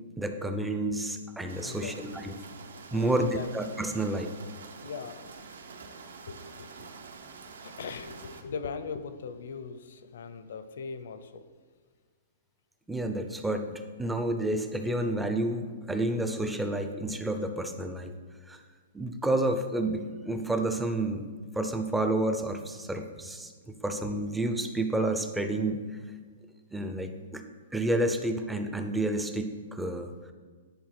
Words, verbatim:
the comments and the social life more than the personal life. Yeah, they value about the views and the fame also. Yeah, that's what nowadays everyone value valuing the social life instead of the personal life because of the, for the some for some followers or some- for some views people are spreading uh, like realistic and unrealistic uh,